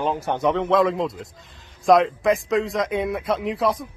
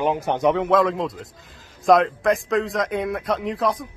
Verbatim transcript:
a long time, so I've been well looking forward to this. So, best boozer in Newcastle?